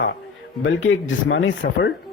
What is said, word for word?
बल्कि एक जिस्मानी सफ़र